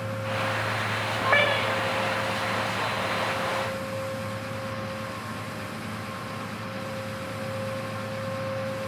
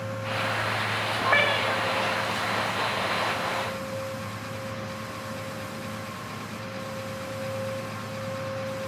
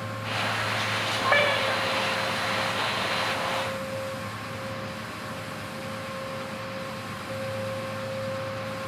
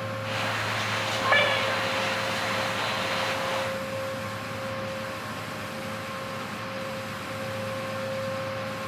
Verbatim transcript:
(no speech)